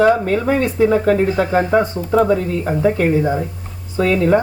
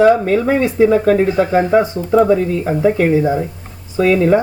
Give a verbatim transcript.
ಮೇಲ್ಮೈ ವಿಸ್ತೀರ್ಣ ಕಂಡುಹಿಡಿತಕ್ಕಂಥ ಸೂತ್ರ ಬರೀರಿ ಅಂತ ಕೇಳಿದ್ದಾರೆ. ಸೊ ಏನಿಲ್ಲ,